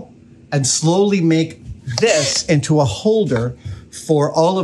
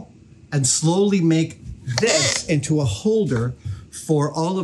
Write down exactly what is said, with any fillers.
and slowly make this into a holder for all of